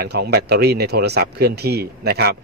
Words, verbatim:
ของแบตเตอรี่ในโทรศัพท์เคลื่อนที่นะครับ